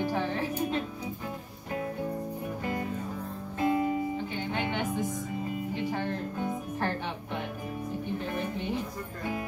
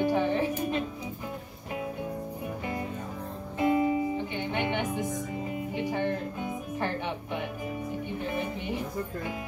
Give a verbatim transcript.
Okay, I might mess this guitar part up, but if you bear with me. It's okay.